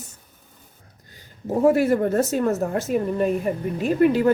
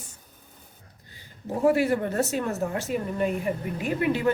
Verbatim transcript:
बहुत ही ज़बरदस्त सी मज़ेदार सी हमने बनाई है भिंडी भिंडी